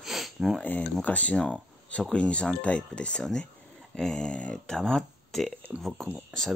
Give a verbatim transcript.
もう、えー、昔の職人さんタイプですよね。えー、黙って僕もしゃべ